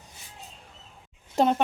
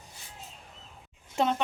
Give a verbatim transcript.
তোমার